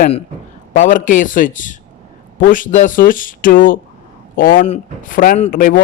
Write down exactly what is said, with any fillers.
power key switch. Push the switch to on front revolver